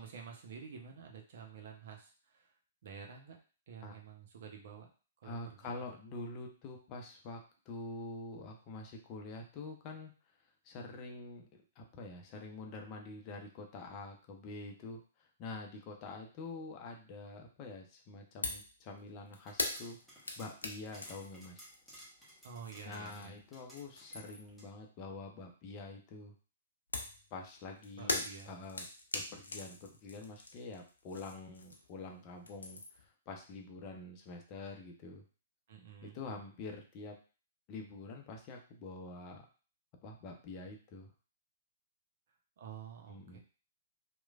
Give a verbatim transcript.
Musnya Mas sendiri gimana? Ada camilan khas daerah nggak yang Ah. emang suka dibawa kalau Eee, pergi kalau gitu? dulu tuh pas waktu aku masih kuliah tuh kan sering, apa ya, sering mondar-mandir dari kota A ke B itu. Nah, di kota A itu ada, apa ya, semacam camilan khas itu bakpia, tahu nggak, Mas? Oh, iya iya Nah, iya. itu aku sering banget bawa bakpia itu pas lagi Bakpia. heeh, bepergian. Bepergian maksudnya ya pulang pulang kampung pas liburan semester gitu. Itu Mhm. hampir tiap liburan pasti aku bawa, apa, bakpia itu. Oh, oke. Mhm.